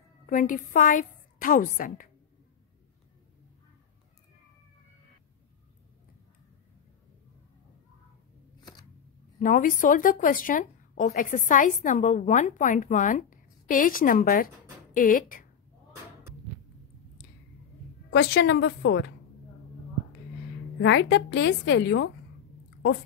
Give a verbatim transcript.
twenty-five thousand. Now we solve the question of exercise number one point one, page number eight. Question number four. Write the place value